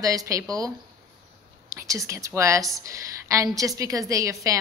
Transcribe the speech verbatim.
those people, it just gets worse. And just because they're your family